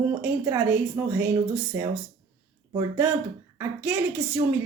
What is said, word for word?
entrareis no reino dos céus. Portanto, aquele que se humilhar